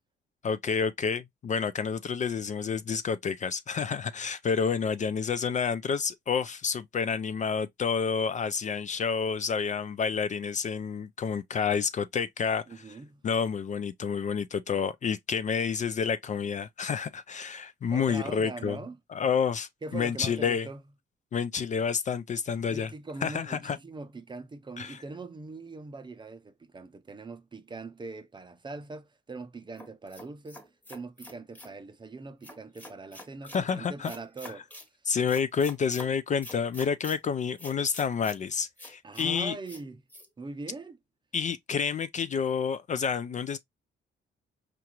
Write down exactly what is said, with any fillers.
Ok, ok. Bueno, acá nosotros les decimos es discotecas. Pero bueno, allá en esa zona de antros, uff, súper animado todo. Hacían shows, habían bailarines en como en cada discoteca. Ujú. No, muy bonito, muy bonito todo. ¿Y qué me dices de la comida? Muy Otra hora, rico. ¿no? Uf, ¿Qué fue me lo que más te enchilé. gustó? Me enchilé bastante estando Es allá. que comemos muchísimo picante y, com- y tenemos mil y un variedades de picante. Tenemos picante para salsas, tenemos picante para dulces, tenemos picante para el desayuno, picante para la cena, picante para todo. Sí me di cuenta, sí me di cuenta. Mira que me comí unos tamales y, ¡Ay! Muy bien. y créeme que yo, o sea, no